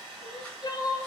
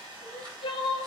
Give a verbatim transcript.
(no speech)